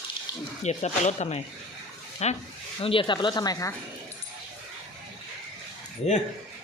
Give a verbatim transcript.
เหยียบสับปะรดทำไมฮะน้องเหยียบสับปะรดทำไมคะ